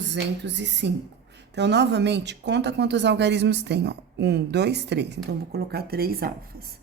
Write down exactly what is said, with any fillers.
duzentos e cinco. Então, novamente, conta quantos algarismos tem, ó. Um, dois, três. Então, vou colocar três alfas.